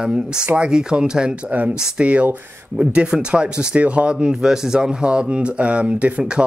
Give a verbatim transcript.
um, slaggy content, um, steel, different types of steel, hardened versus unhardened, um, different